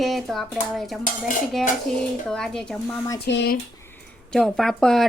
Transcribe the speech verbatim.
તો આપણે હવે જમવા બેસી ગયા છીએ. તો આજે જમવામાં છે જો પાપડ,